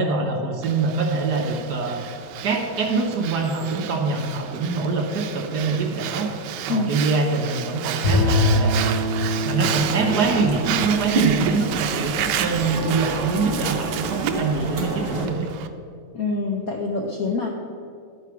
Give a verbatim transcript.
gọi là hồi sinh mà có thể là được uh, các các nước xung quanh họ cũng công nhận, họ cũng nỗ lực tích cực để mà giúp đỡ. Còn Libya thì mình vẫn còn khá là mà nó còn khá quá nguy hiểm, nó quá nguy hiểm đến mức là kiểu các như là không biết giúp đỡ họ không biết làm gì để giúp đỡ. Ừ, tại vì nội chiến mà